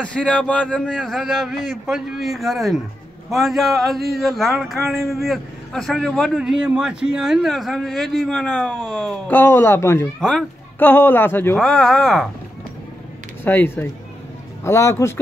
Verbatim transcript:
नसीराबाद में असांजा भी पंजवीह घर आहिनि पंहिंजा अज़ीज़ लाणकाणे में बि असांजो वॾो जीअं माछी आहिनि न असांजो एॾी माना कहोल आहे पंहिंजो हा कहोल आहे सॼो हा हा सही सही अलाह ख़ुशि